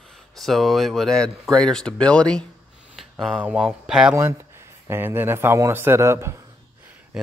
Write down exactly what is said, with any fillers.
so it would add greater stability uh, while paddling. And then if I want to set up